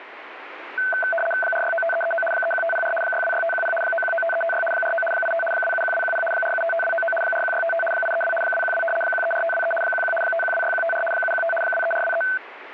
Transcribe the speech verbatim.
(no speech)